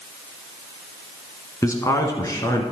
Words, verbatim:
His eyes were shining.